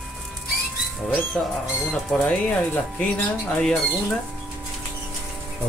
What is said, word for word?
A ver, algunas por ahí, hay la esquina, hay algunas.